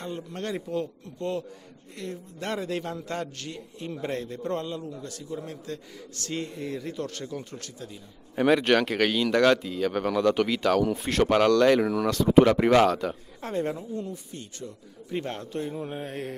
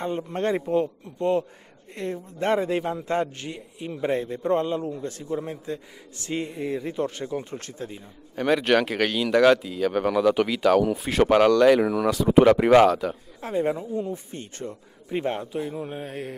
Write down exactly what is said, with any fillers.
magari può, può eh, dare dei vantaggi in breve, però alla lunga sicuramente si eh, ritorce contro il cittadino. Emerge anche che gli indagati avevano dato vita a un ufficio parallelo in una struttura privata. Avevano un ufficio privato in un... Eh,